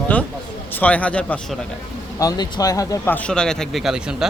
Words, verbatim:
তো ছয় হাজার পাঁচশো টাকা, অনলি ছয় হাজার পাঁচশো টাকায় থাকবে কালেকশনটা।